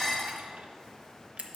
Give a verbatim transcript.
(no speech)